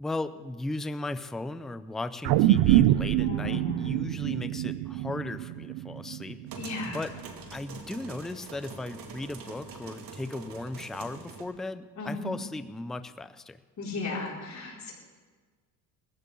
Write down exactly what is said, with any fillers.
Well, using my phone or watching T V late at night usually makes it harder for me to fall asleep. Yeah. But I do notice that if I read a book or take a warm shower before bed, I fall Mhm. asleep much faster. Yeah.